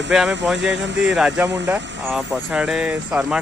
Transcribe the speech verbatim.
एबे आमे पहुंच जाइछंती राजामुंडा पछाड़े शर्मा